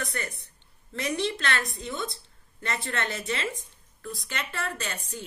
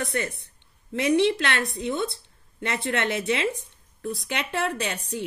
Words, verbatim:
process. Many plants use natural agents to scatter their seeds.